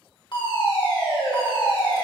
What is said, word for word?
(no speech)